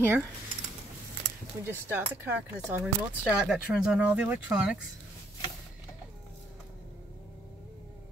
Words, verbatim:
Here, we just start the car because it's on remote start. That turns on all the electronics.